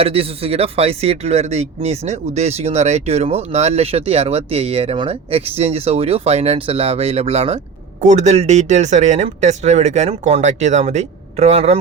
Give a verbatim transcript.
Maruti സുസുക്കിയുടെ five സീറ്റിൽ വരുന്ന ഇഗ്നീസിന് ഉദ്ദേശിക്കുന്ന റേറ്റ് വരുമ്പോൾ നാല് ലക്ഷത്തി അറുപത്തി അയ്യായിരമാണ്. എക്സ്ചേഞ്ച് സൗകര്യവും ഫൈനാൻസ് എല്ലാം അവൈലബിൾ ആണ്. കൂടുതൽ ഡീറ്റെയിൽസ് അറിയാനും ടെസ്റ്റ് ഡ്രൈവ് എടുക്കാനും കോൺടാക്ട് ചെയ്താൽ മതി. ട്രിവാൻഡ്രം